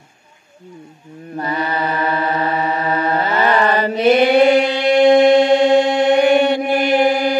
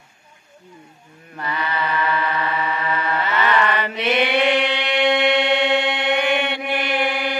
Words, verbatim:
Mame